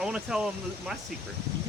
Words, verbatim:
I want to tell them my secret.